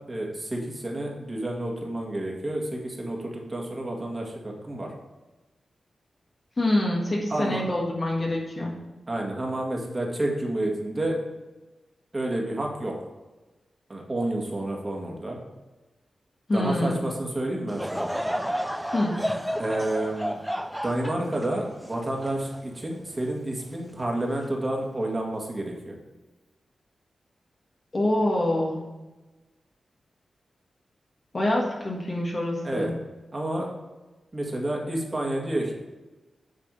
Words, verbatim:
sekiz sene düzenli oturman gerekiyor. sekiz sene oturduktan sonra vatandaşlık hakkın var. Hmm, sekiz seneyi Ama doldurman gerekiyor. aynen ama mesela Çek Cumhuriyeti'nde öyle bir hak yok. Hani on yıl sonra falan orada. Daha Hmm. saçmasını söyleyeyim mi? Hmm. Ee, Danimarka'da vatandaşlık için senin ismin parlamentodan oylanması gerekiyor. Oo, bayağı sıkıntıymış orası. Evet. Ama mesela İspanya diyor ki